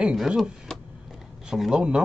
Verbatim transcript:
Dang, there's a some low numbers.